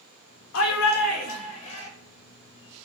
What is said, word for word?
(no speech)